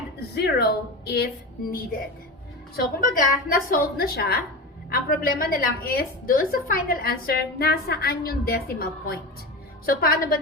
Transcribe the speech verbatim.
zero if needed. So, kumbaga, na-solve na siya. Ang problema na lang is, doon sa final answer, nasaan yung decimal point. So, paano ba